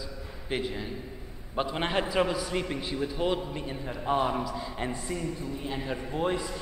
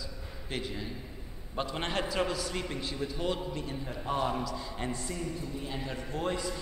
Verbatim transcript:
pigeon, but when I had trouble sleeping, she would hold me in her arms and sing to me, and her voice